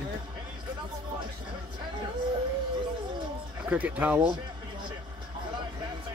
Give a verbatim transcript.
Cricket towel.